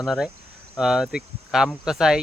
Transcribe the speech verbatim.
आहे. ते काम कसं आहे